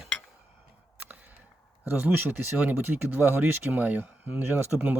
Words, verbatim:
розлущувати сьогодні, бо тільки два горішки маю. Вже в наступному